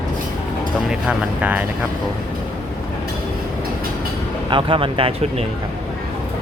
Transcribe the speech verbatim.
ตรงนี้ข้าวมันไก่นะครับผมเอาข้าวมันไก่ชุดหนึ่งครับ